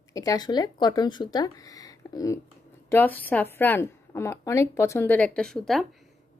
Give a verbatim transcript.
এটা আসলে কটন সুতা, ডফ সাফরান আমার অনেক পছন্দের একটা সুতা।